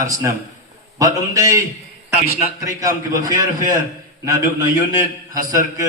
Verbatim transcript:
Arsnam. But um day, tak isnak trikam kiba fair fair, naduk na unit hasar ke